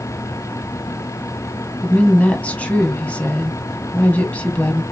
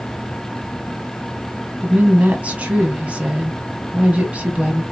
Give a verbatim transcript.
"When that's true," he said, "my gypsy blood